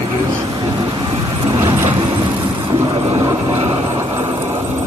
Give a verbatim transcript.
(no speech)